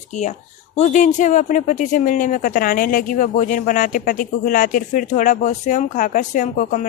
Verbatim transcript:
किया। उस दिन से वह अपने पति से मिलने में कतराने लगी। वह भोजन बनाते, पति को खिलाती और फिर थोड़ा बहुत स्वयं खाकर स्वयं को कमरे